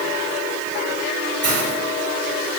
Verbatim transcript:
(no speech)